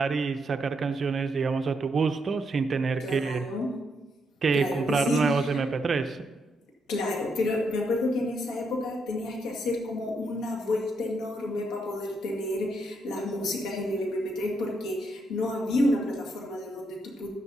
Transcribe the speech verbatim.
y sacar canciones, digamos, a tu gusto sin tener que, Claro, que claro, y comprar nuevos sí, M P tres. claro, pero me acuerdo que en esa época tenías que hacer como una vuelta enorme para poder tener las músicas en el M P tres porque no había una plataforma de donde tú